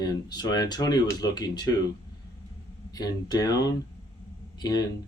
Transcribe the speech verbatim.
And so Antonio was looking too, and down in